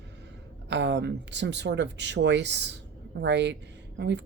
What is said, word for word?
um, some sort of choice, right? And we've